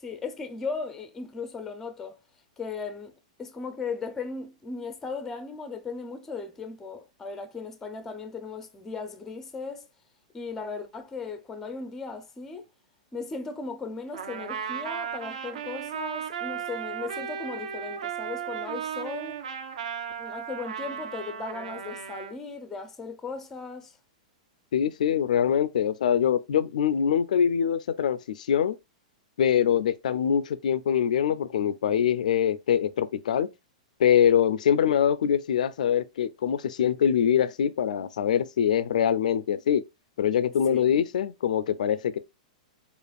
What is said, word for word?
Sí, es que yo i- incluso lo noto, que mm, es como que depende, mi estado de ánimo depende mucho del tiempo. A ver, aquí en España también tenemos días grises y la verdad que cuando hay un día así, me siento como con menos energía para hacer cosas, no sé, me, me siento como diferente, ¿sabes? Cuando hay sol, mm, hace buen tiempo, te da ganas de salir, de hacer cosas. Sí, sí, realmente. O sea, yo, yo n- nunca he vivido esa transición, pero de estar mucho tiempo en invierno, porque en mi país eh, este, es tropical, pero siempre me ha dado curiosidad saber que, cómo se siente el vivir así para saber si es realmente así. Pero ya que tú me lo Sí. dices, como que parece que